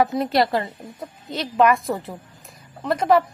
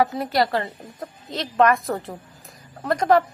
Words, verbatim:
आपने क्या करना, मतलब एक बात सोचो, मतलब आप